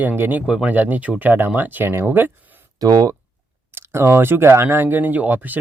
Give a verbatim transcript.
અંગેની કોઈ પણ જાતની છૂટછાટ આમાં છે નહીં. ઓકે, તો શું કહેવાય, આના અંગેની જે ઓફિશિયલ